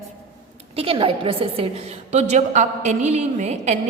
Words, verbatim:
ठीक है, nitrous acid. तो जब आप एनिलीन में एन